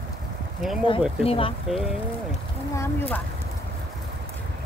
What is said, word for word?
งามบ่เบิดนี่วะงามอยู่ว่ะ